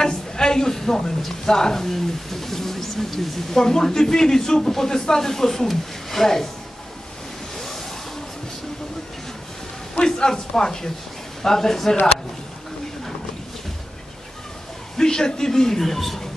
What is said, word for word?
È io nome. Sara. Con molti figli sub potestate tua sun. Pres. Quis ars facies. Faber Ferrari. Lisce T V.